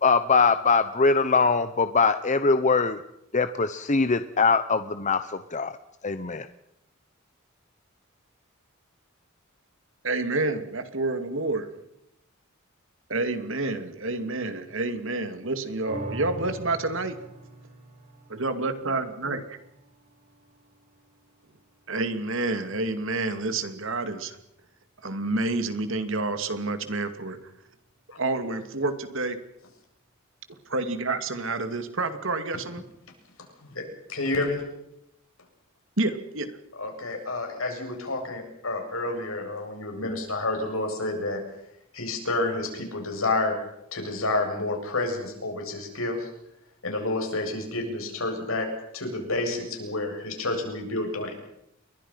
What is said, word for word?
uh, by, by bread alone, but by every word that proceeded out of the mouth of God. Amen. Amen. That's the word of the Lord. Amen. Amen. Amen. Listen, y'all. Are y'all blessed by tonight? Are y'all blessed by tonight? Amen. Amen. Listen, God is amazing. We thank y'all so much, man, for all the way forth today. Pray you got something out of this. Prophet Carr, you got something? Can you hear me? Yeah, yeah. Okay. Uh, as you were talking uh, earlier, uh, when you were ministering, I heard the Lord say that He's stirring His people desire to desire more presence over His gifts. And the Lord says He's getting His church back to the basics, to where His church will be built on.